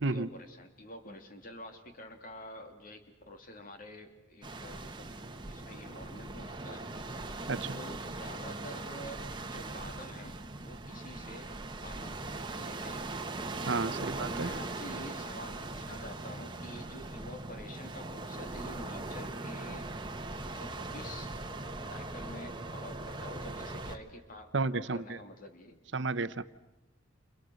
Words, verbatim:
हम्म। Evaporation evaporation जल वाष्पीकरण का जो है कि प्रोसेस हमारे एक इसमें इन्वायरमेंट में होता है। अच्छा। तो अगर जो बादल हैं वो किसी से मिलते हैं हाँ सही बात है। तो मैं ये पूछना चाहता हूँ कि ये जो इवापोरेशन का प्रोसेस है ये नेचर के किस साइकिल में वर्क करता है। मतलब जैसे क्या है कि पा, समझ गए पानी समझ गए। बनने का मतलब ये समझ गए सर।